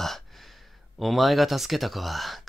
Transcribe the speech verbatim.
お前が助けた子は